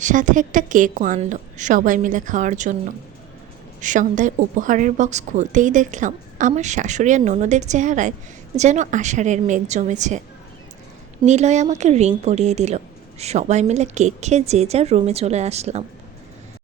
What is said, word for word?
সাথে একটা কেকও আনলো সবাই মিলে খাওয়ার জন্য। সন্ধ্যায় উপহারের বক্স খুলতেই দেখলাম আমার শাশুড়ি আর ননদের চেহারায় যেন আষাঢ়ের মেঘ জমেছে। নিলয় আমাকে রিং পরিয়ে দিল। সবাই মিলে কেক খেয়ে যে যার রুমে চলে আসলাম।